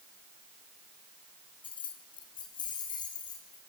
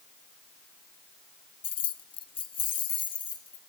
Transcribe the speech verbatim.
(no speech)